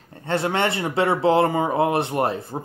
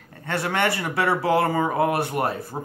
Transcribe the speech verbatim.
has imagined a better Baltimore all his life.